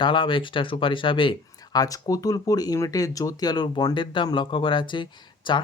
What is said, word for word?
টালা বা extra super হিসাবে আজ কতুলপুর ইউনিটে জ্যোতি আলুর বন্ডের দাম লক্ষ্য করা আছে চার